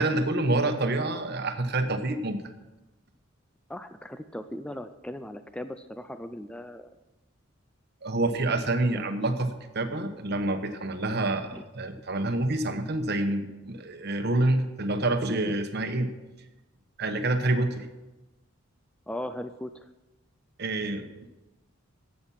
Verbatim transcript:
الكلام ده كله ما وراء الطبيعه احمد خالد توفيق مبدع. اه احمد خالد توفيق ده لو هتتكلم على كتابة الصراحة الراجل ده. هو في اسامي عملاقه في الكتابه لما بيتعمل لها بيتعمل لها موفيز عامه زي رولينج، لو تعرف اسمها ايه اللي كتبت هاري بوتر. اه هاري بوتر. آه،